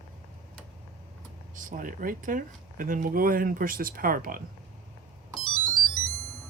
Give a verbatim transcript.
Slide it right there, and then we'll go ahead and push this power button.